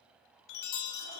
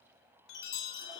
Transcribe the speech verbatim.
(no speech)